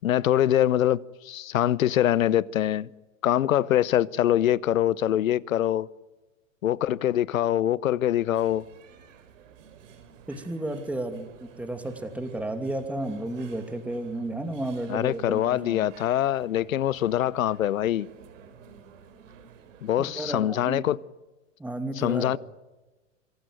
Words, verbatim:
न थोड़ी देर मतलब शांति से रहने देते हैं। काम का प्रेशर, चलो ये करो, चलो ये करो, वो करके दिखाओ, वो करके दिखाओ। पिछली बार तो यार तेरा सब सेटल करा दिया था, हम लोग भी बैठे थे, ध्यान है वहाँ बैठे अरे थे तो करवा दिया था, लेकिन वो सुधरा कहाँ पे भाई। बहुत यार समझाने को, आदमी थोड़ा समझा